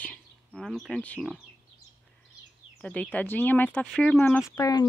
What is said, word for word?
Lá no cantinho, ó. Tá deitadinha, mas tá firmando as perninhas.